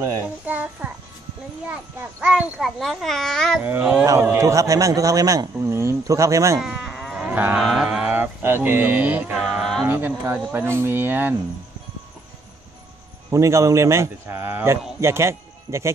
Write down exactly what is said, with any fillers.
เลยก็ขออนุญาตกลับบ้านก่อนนะครับทุกครับให้มั่งทุกครับให้มั่งพรุ่งนี้ทุกครับให้มั่งครับโอเคพรุ่งนี้กันกาวจะไปโรงเรียนพรุ่งนี้กาวไปโรงเรียนไหมอยากอยากแค่อยากแค่